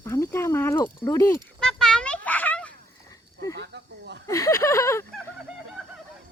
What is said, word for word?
ป้าไม่กล้ามาลูกดูดิป้าป้าไม่กล้าป้าก็กลัว